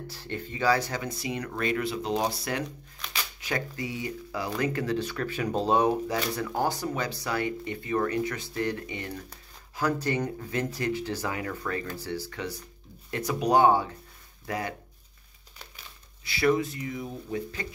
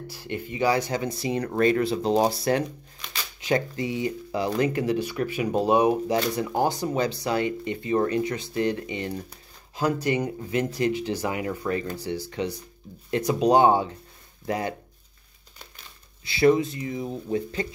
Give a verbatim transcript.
If you guys haven't seen Raiders of the Lost Scent, check the uh, link in the description below. That is an awesome website if you are interested in hunting vintage designer fragrances, because it's a blog that shows you with pictures